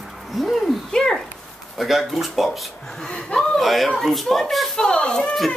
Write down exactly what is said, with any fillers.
Mm. Here. I got goosebumps. Oh, I have goosebumps. Wonderful.